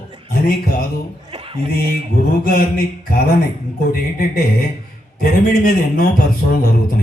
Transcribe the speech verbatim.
అని కాదు, ఇది గురువు గారిని కాదని. ఇంకోటి ఏంటంటే పిరమిడ్ మీద ఎన్నో పరిశోధనలు జరుగుతున్నాయి.